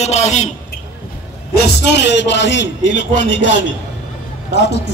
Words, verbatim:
Ibrahim. Desturi ya Ibrahim ilikuwa ni gani?